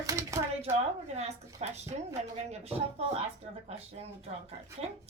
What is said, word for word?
Three carded draw. We're going to ask a question, then we're going to give a shuffle, ask another question, and draw a card, okay?